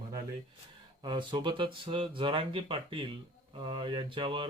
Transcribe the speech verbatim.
म्हणाले. सोबतच जरांगे पाटील यांच्यावर